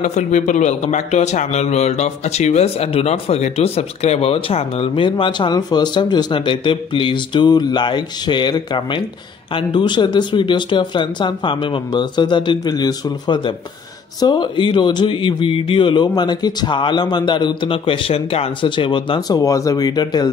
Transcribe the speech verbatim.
Wonderful people, welcome back to our channel World of Achievers, and do not forget to subscribe our channel. Meer my channel first time chusinattaithe please do like, share, comment and do share this videos to your friends and family members so that it will be useful for them. So ఈ రోజు ఈ వీడియోలో మనకి చాలా మంది అడుగుతున్న question కి answer చేయబోతున్నాను. So watch the video till